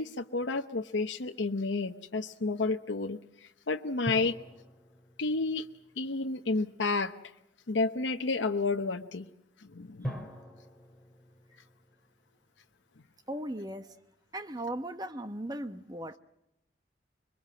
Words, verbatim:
support our professional image, a small tool, but mighty in impact. Definitely award worthy. Oh, yes. And how about the humble what?